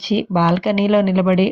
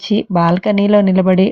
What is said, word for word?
చి బాల్కనీలో నిలబడి